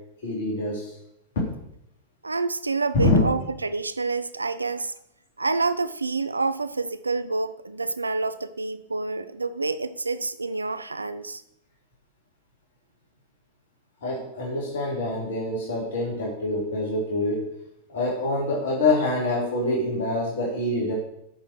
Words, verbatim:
e-readers. I'm still a bit of a traditionalist, I guess. I love the feel of a physical book, the smell of the paper, the way it sits in your hands. I understand that there is a certain tactile pleasure to it. I, on the other hand, have fully embraced the e-reader.